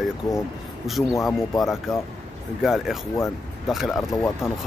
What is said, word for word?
عليكم وجمعة مباركة كاع الإخوان داخل أرض الوطن.